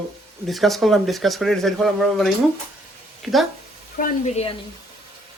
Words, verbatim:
discuss করলাম discuss করে decide করলাম আমরা বানাইমু কিটা প্রন বিরিয়ানি